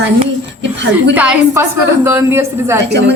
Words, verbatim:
आणि ती फालतू टाइमपास करून दोन दिवस तरी जाते.